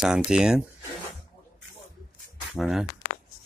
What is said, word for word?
سنتين هنا